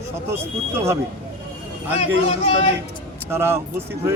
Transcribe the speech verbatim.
স্বতঃস্ফূর্তভাবে আজকে এই অনুষ্ঠানে তারা উপস্থিত হয়ে